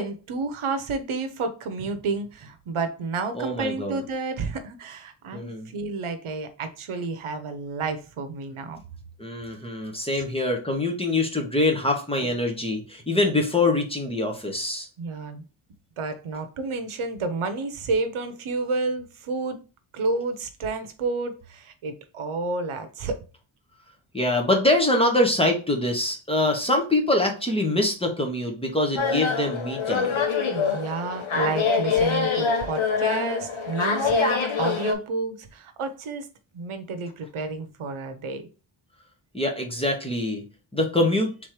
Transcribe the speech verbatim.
And two hours a day for commuting. But now Oh my comparing to God. that, I Mm-hmm. feel like I actually have a life for me now. Mm-hmm. Same here. Commuting used to drain half my energy, even before reaching the office. Yeah, but not to mention the money saved on fuel, food, clothes, transport, it all adds up. Yeah, but there's another side to this. Uh, some people actually miss the commute because it gave them me time. Yeah, like listening to podcasts, music, audiobooks, or just mentally preparing for a day. Yeah, exactly. The commute